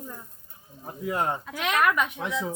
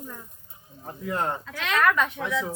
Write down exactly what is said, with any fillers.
না আতিয়া আচ্ছা কার বাসা